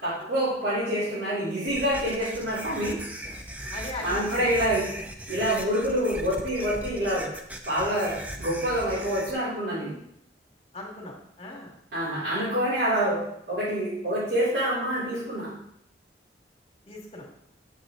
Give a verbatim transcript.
తక్కువ పని చేస్తున్నారు, ఈజీగా చేసేస్తున్నారు పని. మనం కూడా ఇలా ఇలా ఉడుకులు వట్టి వట్టి ఇలా బాగా గొప్పగా అయిపోవచ్చు అనుకున్నాను అనుకున్నా అనుకొని అలా ఒకటి ఒకటి చేస్తా అమ్మా తీసుకున్నా తీసుకున్నా